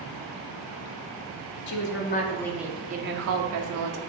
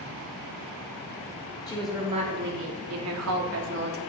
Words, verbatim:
She was remarkably neat, in her cold personality.